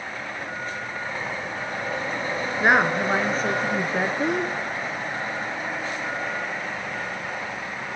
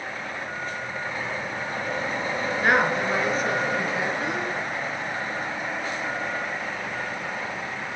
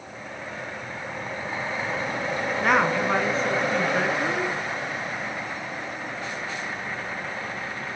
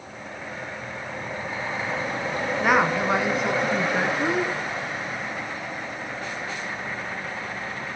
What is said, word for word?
Now, everybody set to be back in.